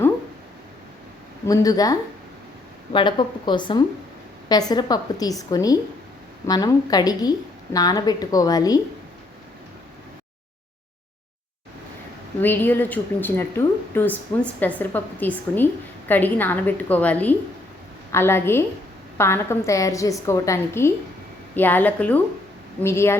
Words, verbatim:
ముందుగా వడపప్పు కోసం పెసరపప్పు తీసుకొని మనం కడిగి నానబెట్టుకోవాలి. వీడియోలో చూపించినట్టు టూ స్పూన్స్ పెసరపప్పు తీసుకుని కడిగి నానబెట్టుకోవాలి. అలాగే పానకం తయారు చేసుకోవటానికి యాలకులు, మిరియాలు